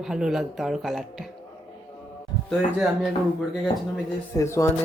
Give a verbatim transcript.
ভালো লাগতো আরও কালারটা। তো এই যে আমি এখন উপরকে গেছিলাম এই যে শেজওয়ান